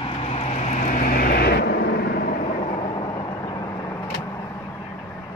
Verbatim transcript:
(no speech)